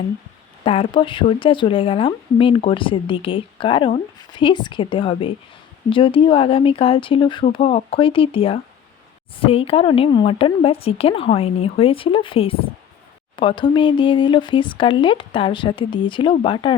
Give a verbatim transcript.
তারপর সোজা চলে গেলাম মেন কোর্সের দিকে, কারণ ফিশ খেতে হবে। যদিও আগামীকাল ছিল শুভ অক্ষয় তৃতীয়া, সেই কারণে মটন বা চিকেন হয়নি, হয়েছিল ফিশ। প্রথমে দিয়ে দিল ফিশ কাটলেট, তার সাথে দিয়েছিল বাটার